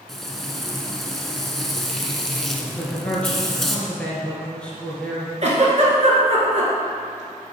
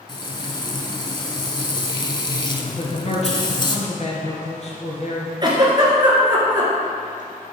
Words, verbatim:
The commercial contraband workers were very